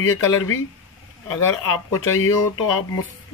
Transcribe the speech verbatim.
ये कलर भी अगर आपको चाहिए हो तो आप मुझ